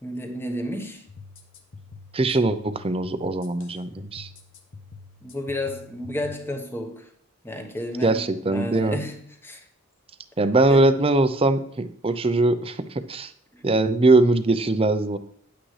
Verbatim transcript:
Ne, ne demiş? Kışın okuyun o, o zaman hocam demiş. Bu biraz, bu gerçekten soğuk. Yani kelime Gerçekten değil yani mi? Ya ben öğretmen olsam o çocuğu yani bir ömür geçirmezdi o.